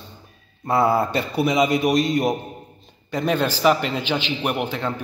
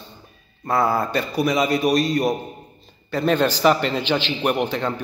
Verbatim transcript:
ma per come la vedo io, per me Verstappen è già cinque volte campione